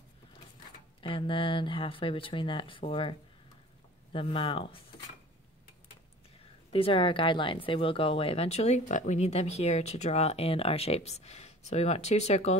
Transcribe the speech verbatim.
and then halfway between that for the mouth. These are our guidelines. They will go away eventually, but we need them here to draw in our shapes. So we want two circles.